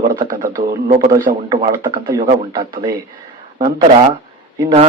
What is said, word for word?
ಬರತಕ್ಕಂಥದ್ದು, ಲೋಪದೋಷ ಉಂಟು ಮಾಡತಕ್ಕಂಥ ಯೋಗ ಉಂಟಾಗ್ತದೆ. ನಂತರ ಇನ್ನ